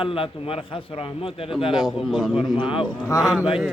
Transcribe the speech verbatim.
আল্লাহ তোমার খাস রহমতের দ্বারা কবুল ফরমাও।